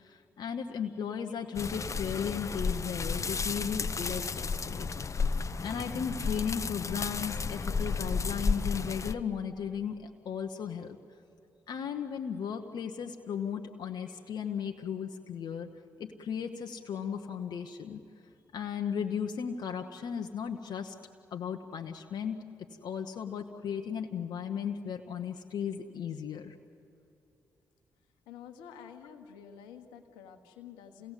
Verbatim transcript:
And if employees are treated fairly and paid well, they feel less desperate. And I think training programs, ethical guidelines, and regular monitoring also help. And when workplaces promote honesty and make rules clear, it creates a stronger foundation. And reducing corruption is not just about punishment, it's also about creating an environment where honesty is easier. And also, I have realized that corruption doesn't